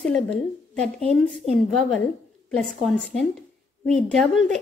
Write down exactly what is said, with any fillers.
syllable that ends in vowel plus consonant, we double the